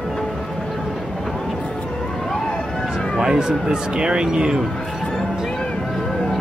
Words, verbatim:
Why isn't this scaring you?